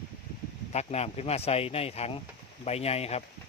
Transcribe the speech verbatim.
ตักน้ำขึ้นมาใส่ในถังใบใหญ่ครับ